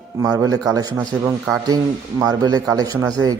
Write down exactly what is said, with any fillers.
মার্বেলের কালেকশন আছে এবং কাটিং মার্বেলের কালেকশন আছে।